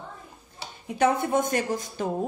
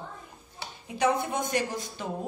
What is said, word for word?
Então, se você gostou,